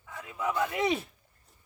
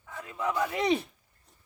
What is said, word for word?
আরে বাবা রে